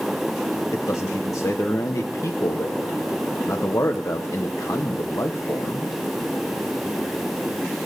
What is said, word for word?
It doesn't even say there are any people there. Not a word about any kind of life form.